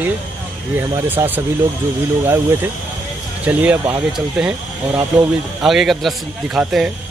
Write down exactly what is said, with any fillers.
ये हमारे साथ सभी लोग जो भी लोग आए हुए थे। चलिए अब आगे चलते हैं और आप लोग भी आगे का दृश्य दिखाते हैं।